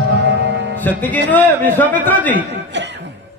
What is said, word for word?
ସେତିକି ନୁହେଁ ବିଶ୍ୱାମିତ୍ର ଜୀ